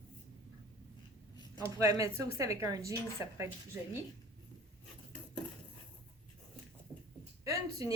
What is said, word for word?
On pourrait mettre ça aussi avec un jean, ça pourrait être joli. Une tunique.